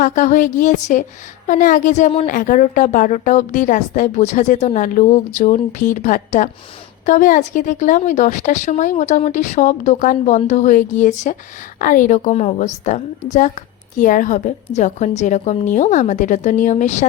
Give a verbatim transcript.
ফাঁকা হয়ে গিয়েছে। মানে আগে যেমন এগারোটা বারোটা অবধি রাস্তায় বোঝা যেত না লোকজন ভিড় ভাট্টা, তবে আজকে দেখলাম ওই দশটার সময় মোটামুটি সব দোকান বন্ধ হয়ে গিয়েছে। আর এরকম অবস্থা, যাক কি আর হবে, যখন যেরকম নিয়ম আমাদেরও তো নিয়মের সাথে